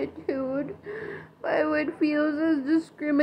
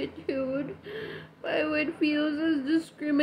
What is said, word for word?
Dude, my wit feels as discriminated.